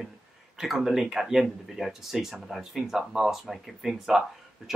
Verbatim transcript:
Click on the link at the end of the video to see some of those things like mask making, things like